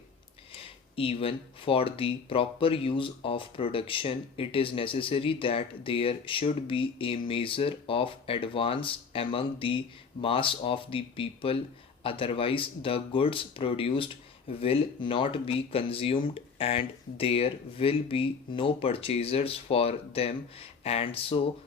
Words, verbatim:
Even for the proper use of production, it is necessary that there should be a measure of advance among the mass of the people, otherwise the goods produced will not be consumed and there will be no purchasers for them, and so